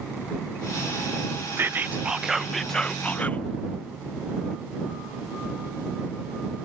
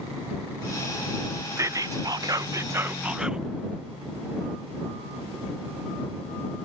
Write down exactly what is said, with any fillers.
Diddy, Marco, Vito, Marco.